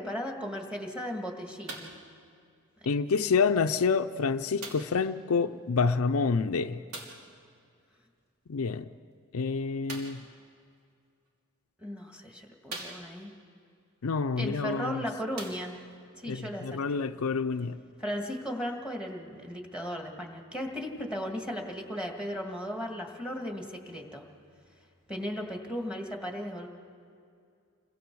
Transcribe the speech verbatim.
Preparada, comercializada en botellín. ¿En qué ciudad nació Francisco Franco Bahamonde? Bien. Eh... No sé, yo le puedo poner una ahí. No, El no. Ferrol La Coruña. Sí, el yo la sé. Ferrol La Coruña. Francisco Franco era el, el dictador de España. ¿Qué actriz protagoniza la película de Pedro Almodóvar, La Flor de mi Secreto? Penélope Cruz, Marisa Paredes.